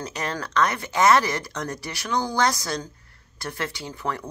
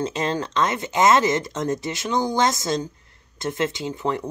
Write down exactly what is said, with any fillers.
And I've added an additional lesson to fifteen point one.